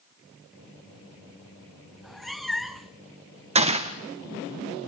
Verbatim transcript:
(no speech)